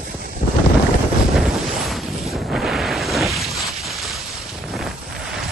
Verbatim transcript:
(no speech)